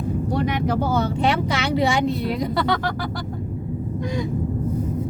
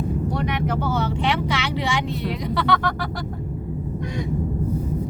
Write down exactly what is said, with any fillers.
โบนัสก็บ่ออกแถมกลางเดือนอีก